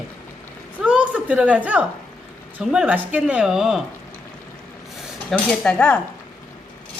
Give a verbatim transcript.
쏙쏙 들어가죠? 정말 맛있겠네요. 여기에다가